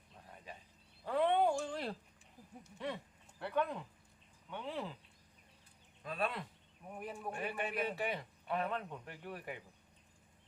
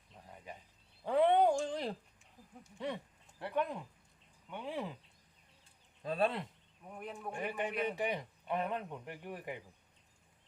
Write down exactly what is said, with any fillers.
มาหาใหญ่โอ้ยไปก่อนมึงมาล้ำมึงเวียนมึงเวียนมึงเวียนไก่เอาให้มันผลไปด้วยไก่